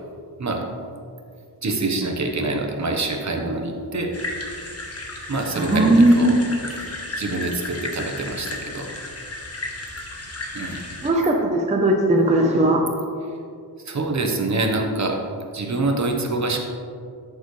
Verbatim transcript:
まあ自炊しなきゃいけないので毎週買い物に行って、まあそれなりにこう自分で作って食べてましたけど、うん、美味しかったですか、ドイツでの暮らしは。そうですね、なんか自分はドイツ語がし